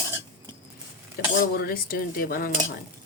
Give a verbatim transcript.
এটা বড় বড় রেস্টুরেন্টে বানানো হয়।